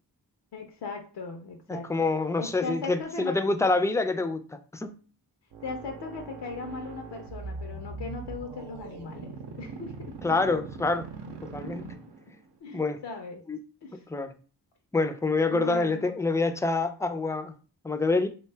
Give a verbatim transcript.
Exacto, Es exacto. como, no sé, Te si, que- acepto si que no te gusta la vida, ¿qué te gusta? te acepto que te caiga mal una persona, pero no que no te gusten los animales. Claro, claro, totalmente. Bueno, ¿Sabes? claro. Bueno, pues me voy a acordar, le, Bueno, te- le voy a echar agua a Machiavelli